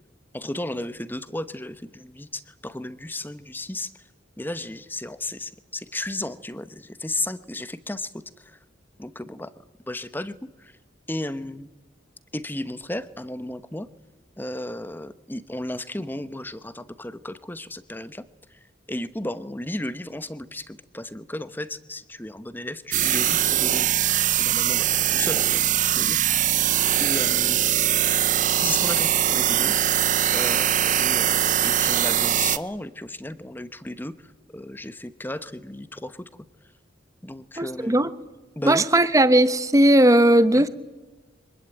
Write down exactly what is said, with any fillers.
Entre-temps, j'en avais fait deux trois, tu sais, j'avais fait du huit, parfois même du cinq, du six. Mais là, j'ai, c'est, c'est, c'est- c'est cuisant, tu vois. J'ai fait cinq, j'ai fait quinze fautes. Donc, euh, bon, bah, bah je l'ai pas du coup. Et, euh, et puis, mon frère, un an de moins que moi, euh, il- on l'inscrit au moment où moi je rate à peu près le code, quoi, sur cette période-là. Et du coup, bah, on lit le livre ensemble, puisque pour passer le code, en fait, si tu es un bon élève, tu lis le livre pour de vrai. Et normalement, bah, c'est tout seul, en fait, tu peux lire. Et, euh, c'est ce qu'on a fait. On était deux. Euh, et, euh, et puis on l'a vu ensemble. Et puis au final, bon, on l'a eu tous les deux. Euh, j'ai fait quatre et lui trois fautes, quoi. Donc, Oh, c'est euh, bien. bah Moi, je oui. crois que j'avais fait euh, deux.